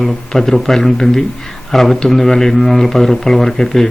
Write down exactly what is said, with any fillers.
పది రూపాయలు ఉంటుంది. అరవై తొమ్మిది వేల ఎనిమిది వందల పది రూపాయల వరకు అయితే